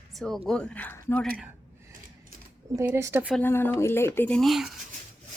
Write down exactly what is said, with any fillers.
So go ನೋಡೋಣ. ಬೇರೆ ಸ್ಟಫೆಲ್ಲ ನಾನು ಇಲ್ಲೇ ಇಟ್ಟಿದ್ದೀನಿ.